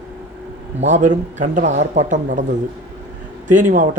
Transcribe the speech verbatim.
மாபெரும் கண்டன ஆர்ப்பாட்டம் நடந்தது. தேனி மாவட்ட